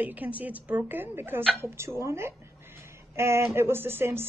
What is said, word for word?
You can see it's broken because I put two on it, and it was the same